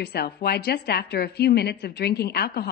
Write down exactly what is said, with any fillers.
yourself. Why, just after a few minutes of drinking alcohol